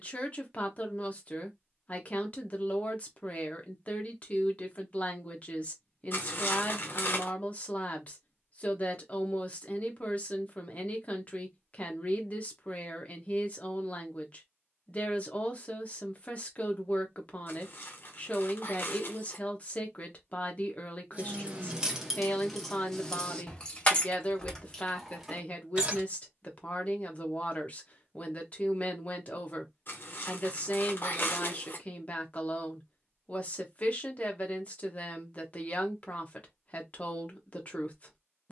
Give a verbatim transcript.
Church of Paternoster, I counted the Lord's Prayer in thirty-two different languages inscribed on marble slabs, so that almost any person from any country can read this prayer in his own language. There is also some frescoed work upon it, showing that it was held sacred by the early Christians, failing to find the body, together with the fact that they had witnessed the parting of the waters when the two men went over, and the same when Elisha came back alone, was sufficient evidence to them that the young prophet had told the truth.